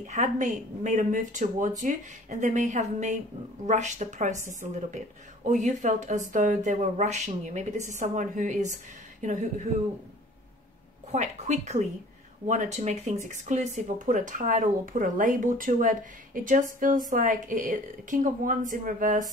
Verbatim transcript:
had made, made a move towards you, and they may have made rushed the process a little bit, or you felt as though they were rushing you. Maybe this is someone who is, you know, who, who quite quickly wanted to make things exclusive, or put a title or put a label to it. It just feels like it, it, King of Wands in reverse